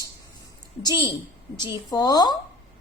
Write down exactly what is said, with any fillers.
G. G for